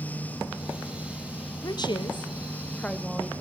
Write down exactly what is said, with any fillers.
Riches, cried Molly.